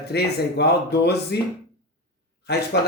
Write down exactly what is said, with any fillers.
três é igual a doze. Raiz quadrada